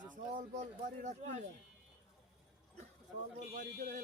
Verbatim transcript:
সল বল বাড়ি রাখতে সল বল বাড়িতে